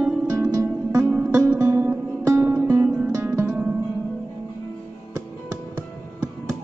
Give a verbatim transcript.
(no speech)